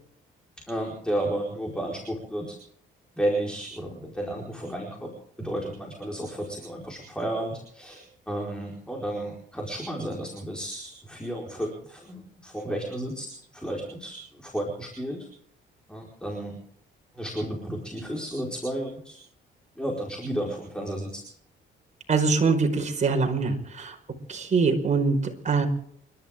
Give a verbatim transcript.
ähm, der aber nur beansprucht wird, wenn ich oder wenn Anrufe reinkommen. Bedeutet, manchmal ist auf vierzehn Uhr einfach schon Feierabend. Ähm, und dann kann es schon mal sein, dass man bis vier, um fünf vorm Rechner sitzt, vielleicht mit Freunden spielt, ja, dann eine Stunde produktiv ist oder zwei und ja, dann schon wieder vorm Fernseher sitzt. Also schon wirklich sehr lange. Okay, und äh,